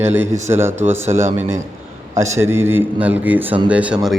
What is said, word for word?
അലൈഹിസ്സലാത്തു വസ്സലാമിന് അശരീരി നൽകി സന്ദേശമറിയിച്ച